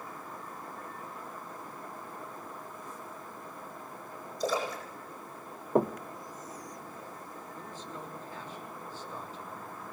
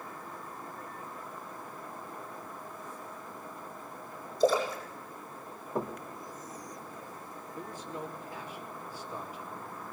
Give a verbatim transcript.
There is no passion started.